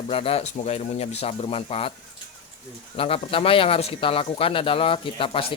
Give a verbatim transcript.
Berada, semoga ilmunya bisa bermanfaat. Langkah pertama yang harus kita lakukan adalah kita pastikan